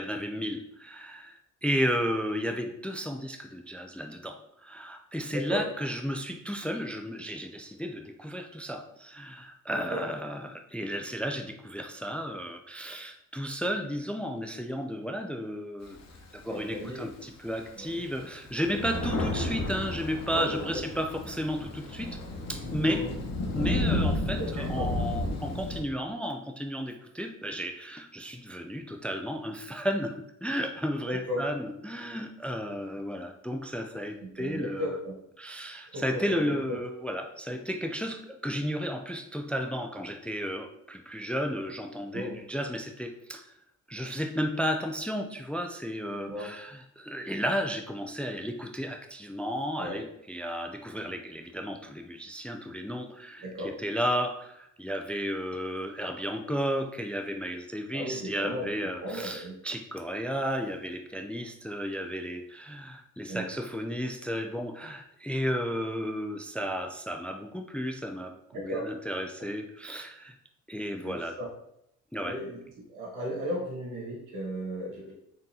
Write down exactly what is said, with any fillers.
Il y en avait mille. Et euh, il y avait deux cents disques de jazz là-dedans. Et c'est là que je me suis tout seul, je, j'ai, j'ai décidé de découvrir tout ça. Euh, et c'est là que j'ai découvert ça, euh, tout seul, disons, en essayant de, voilà, de, d'avoir une écoute un petit peu active. J'aimais pas tout tout de suite, hein, j'aimais pas, j'appréciais pas forcément tout tout de suite, mais, mais euh, en fait, en, en continuant, en continuant d'écouter, bah, j'ai, je suis devenu totalement un fan, un vrai fan. Euh, voilà, donc ça, ça a été le, ça a été le, le- voilà, ça a été quelque chose que j'ignorais en plus totalement quand j'étais euh, plus plus jeune. euh, J'entendais du jazz, mais c'était, je faisais même pas attention, tu vois. C'est euh, et là, j'ai commencé à l'écouter activement, à l'é- et à découvrir les- évidemment tous les musiciens, tous les noms qui étaient là. Il y avait euh, Herbie Hancock, il y avait Miles Davis, il y avait euh, Chick Corea, il y avait les pianistes, il y avait les, les saxophonistes. et Bon, et euh, ça, ça m'a beaucoup plu, ça m'a beaucoup bien intéressé. Et C'est voilà. ça. Ouais. Et à, à l'heure du numérique, euh, je,